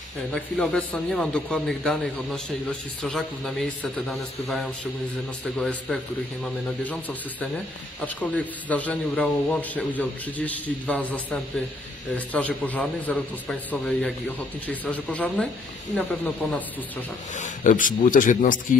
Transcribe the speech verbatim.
Na chwilę obecną nie mam dokładnych danych odnośnie ilości strażaków na miejsce. Te dane spływają szczególnie z jednostek O S P, których nie mamy na bieżąco w systemie, aczkolwiek w zdarzeniu brało łącznie udział trzydzieści dwa zastępy straży pożarnych, zarówno z państwowej, jak i ochotniczej straży pożarnej i na pewno ponad stu strażaków. Przybyły też jednostki